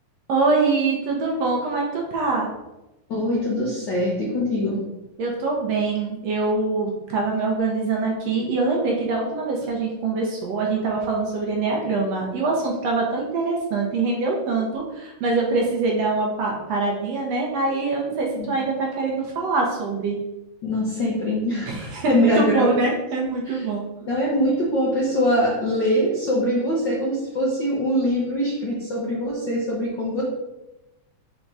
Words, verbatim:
Oi, tudo bom? Como é que tu tá? Oi, tudo certo? E contigo? Eu tô bem. Eu tava me organizando aqui e eu lembrei que da última vez que a gente conversou, a gente tava falando sobre enneagrama e o assunto tava tão interessante e rendeu tanto, mas eu precisei dar uma pa- paradinha, né? Aí eu não sei se tu ainda tá querendo falar sobre. Não sempre. É muito bom, Enneagrama. né? É muito bom. Não é muito bom a pessoa ler sobre você, é como se fosse um livro escrito sobre você, sobre como